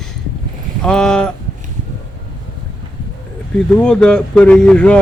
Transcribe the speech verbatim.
А підвода переїжджає